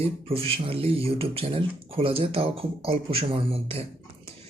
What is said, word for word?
Professionally YouTube channel খোলা যায়, তাও খুব অল্প সময়ের মধ্যে।